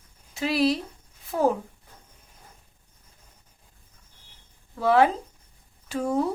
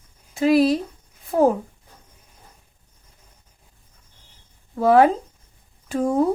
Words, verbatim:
three, four. one, two,